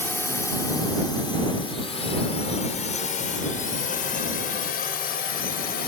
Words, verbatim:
(no speech)